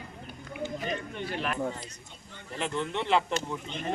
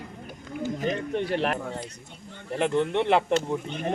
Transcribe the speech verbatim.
त्याला दोन दोन लागतात बोटी.